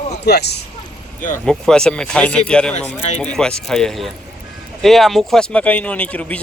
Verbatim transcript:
મુખવાસ મુખવાસ અમે ખાઈને ત્યારે મુખવાસ ખાઈએ છીએ એ આ મુખવાસમાં કઈ ન નીકળ્યું બીજું